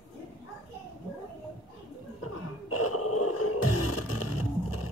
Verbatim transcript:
(no speech)